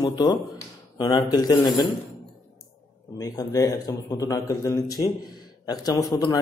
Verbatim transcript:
মতো নারকেল তেল নেবেন। আমি এখান থেকে এক চামচ মতো নারকেল তেল নিচ্ছি। এক চামচ মতো